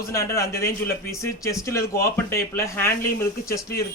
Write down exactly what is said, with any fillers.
Thousand hundred அந்த range உள்ள piece. செஸ்ட்ல இருக்கு ஓப்பன் டைப்ல, ஹேண்ட்லயும் இருக்கு, செஸ்ட்லயும் இருக்கு.